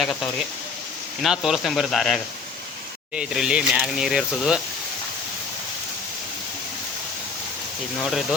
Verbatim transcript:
ಆಗತ್ತವ್ರಿ ಇನ್ನೂ ತೋರಿಸ್ತೇನೆ ಬರ್ರಿ ದಾರ್ಯಾಗ ಐತ್ರಿ ಇಲ್ಲಿ ಮ್ಯಾಗ ನೀರು ಇರ್ತದೆ ಇದು ನೋಡ್ರಿ ಇದು